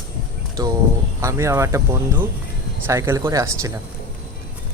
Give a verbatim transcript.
তো আমি আমার একটা বন্ধু সাইকেল করে আসছিলাম।